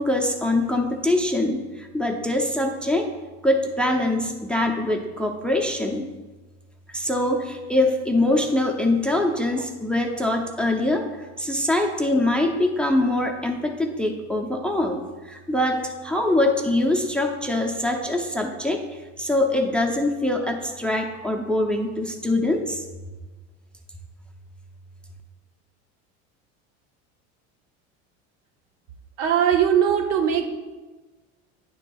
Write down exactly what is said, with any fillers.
focus on competition, but this subject could balance that with cooperation. So, if emotional intelligence were taught earlier, society might become more empathetic overall. But how would you structure such a subject so it doesn't feel abstract or boring to students? Uh, you know, to make